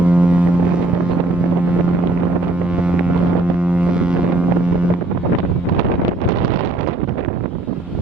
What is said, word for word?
(no speech)